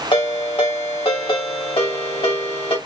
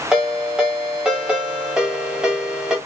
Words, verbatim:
(no speech)